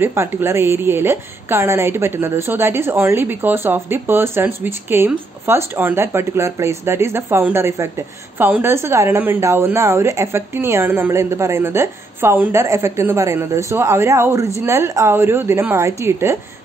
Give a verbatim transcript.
particular area കാണാനായിട്ട് പറ്റുന്നത്. So that is only because of the persons which came first on that particular place. That is the founder effect. Founders കാരണം ഉണ്ടാവുന്ന ആ ഒരു എഫക്റ്റിനെയാണ് നമ്മൾ എന്ത് പറയുന്നത്, ഫൗണ്ടർ എഫക്റ്റ് എന്ന് പറയുന്നത്. സോ അവർ ആ ഒറിജിനൽ ആ ഒരു ഇതിനെ മാറ്റിയിട്ട്